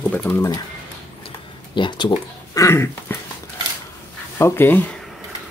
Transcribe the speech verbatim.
Cukup ya teman-teman ya. Ya cukup. Oke. Okay.